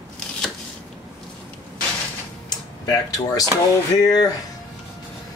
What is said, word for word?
Back to our stove here.